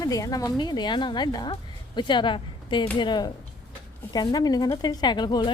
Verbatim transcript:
ਡਿਆ ਨਾ ਮੰਮੀ ਡਿਆ ਨਾ ਨਾ ਇਦਾਂ ਵਿਚਾਰਾ ਤੇ ਫਿਰ ਕਹਿੰਦਾ ਮੈਨੂੰ ਕਹਿੰਦਾ ਤੇਰੀ ਸਾਈਕਲ ਖੋਲ